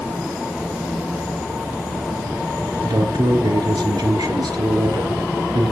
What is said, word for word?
Dartmoor, ladies and gentlemen, still there.